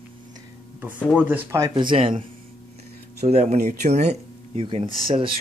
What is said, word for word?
before this pipe is in, so that when you tune it, you can set a